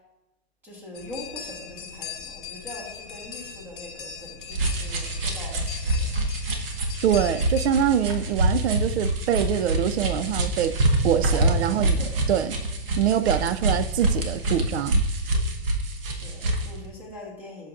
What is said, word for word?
就是拥护什么就是拍什么，我觉得这样是跟艺术的那个本质是做到了。对，就相当于你完全就是被这个流行文化被裹挟了，然后你对没有表达出来自己的主张。